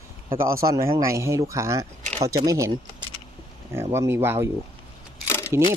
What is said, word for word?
แล้วก็เอาซ่อนไว้ข้างในให้ลูกค้าเขาจะไม่เห็นว่ามีวาล์วอยู่ทีนี้